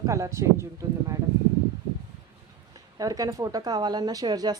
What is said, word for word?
Colour change ఉంటుంది madam. ఎవరికైనా photo కావాలన్నా షేర్ చేస్తాను.